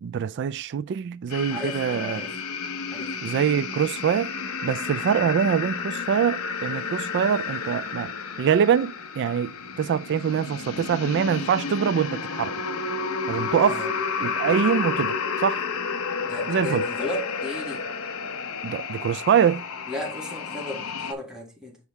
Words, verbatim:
precise shooting زي كده زي crossfire بس الفرق ما بينها وبين crossfire إن crossfire أنت ما غالبًا يعني تسعة وتسعين في المية فاصلة تسعة في المية ما ينفعش تضرب وأنت بتتحرك، لازم تقف وتقيّم وتضرب، صح؟ زي الفل. انفجار ده ايه دي؟ ده دي crossfire. لا كروس فاير بتتحرك عادي، ايه ده؟